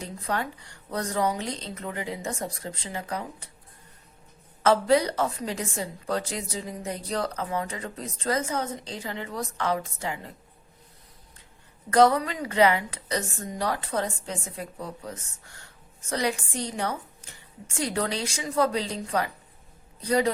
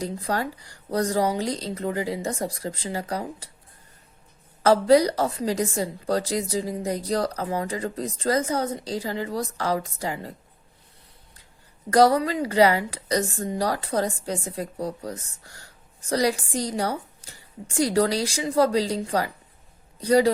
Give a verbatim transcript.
fund was wrongly included in the subscription account. A bill of medicine purchased during the year amounted to rupees twelve thousand eight hundred was outstanding. Government grant is not for a specific purpose. So let's see now. See, donation for building fund. Here